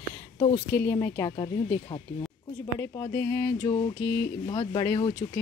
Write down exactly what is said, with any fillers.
तो उसके लिए मैं क्या कर रही हूँ दिखाती हूँ। कुछ बड़े पौधे हैं जो कि बहुत बड़े हो चुके